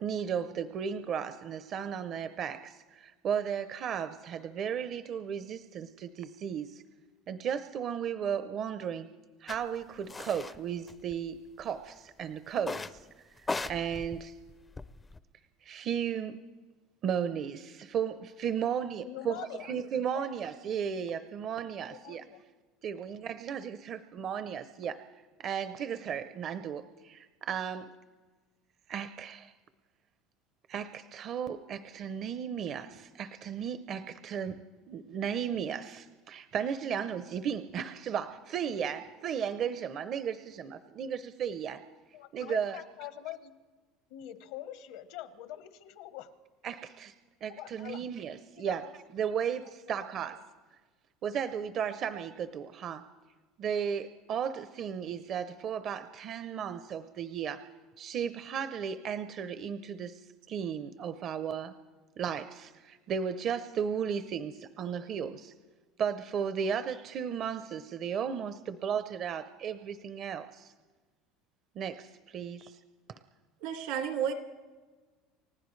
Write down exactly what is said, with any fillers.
need of the green grass and the sun on their backs, while their calves had very little resistance to disease, and just when we were wondering how we could cope with the coughs and colds and pneumonias, pneumonia, pneumonias, yeah, yeah, yeah, pneumonias, yeah. 对，我应该知道这个词儿 pneumonias, yeah. And 这个词儿难读。Um, ac, acto, actonemias, actone, actonemias. 反正是两种疾病，是吧？肺炎，肺炎跟什么？那个是什么？那个是肺炎，那个什么你同血症，我都没听说过。Act, actonemias, yeah, the wave struck us. 我再读一段，下面一个读哈。The odd thing is that for about ten months of the year, sheep hardly entered into the scheme of our lives. They were just woolly things on the hills. But for the other two months, they almost blotted out everything else. Next, please. 那夏令我